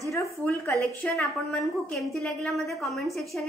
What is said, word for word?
ଆଜିର ଫୁଲ୍ କଲେକ୍शन आपण ମାନଙ୍କୁ କେମିତି ଲାଗିଲା मते कमेंट सेक्शन